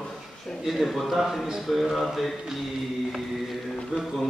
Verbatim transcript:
І депутати міської ради, і виконують.